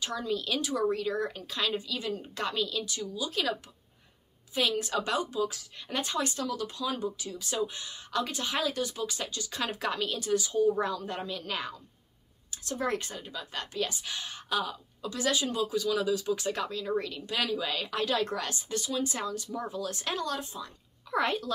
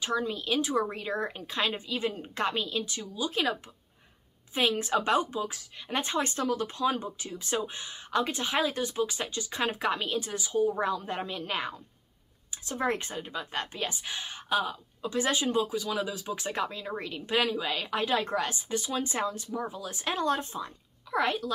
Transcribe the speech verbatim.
turned me into a reader and kind of even got me into looking up things about books, and that's how I stumbled upon BookTube. So I'll get to highlight those books that just kind of got me into this whole realm that I'm in now. So very excited about that. But yes, uh, A Possession book was one of those books that got me into reading. But anyway, I digress. This one sounds marvelous and a lot of fun. Alright,